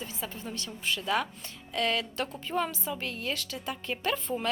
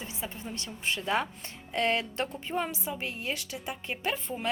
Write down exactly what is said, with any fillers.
więc na pewno mi się przyda. Dokupiłam sobie jeszcze takie perfumy.